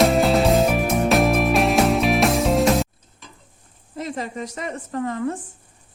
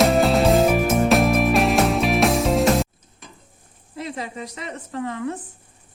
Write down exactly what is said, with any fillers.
Evet arkadaşlar, ıspanağımız